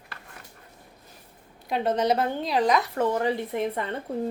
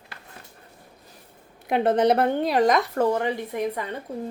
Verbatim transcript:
കണ്ടോ, നല്ല ഭംഗിയുള്ള ഫ്ലോറൽ ഡിസൈൻസാണ്. കുഞ്ഞ്